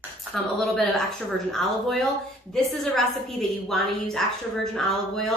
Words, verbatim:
Um, a little bit of extra virgin olive oil. This is a recipe that you want to use extra virgin olive oil.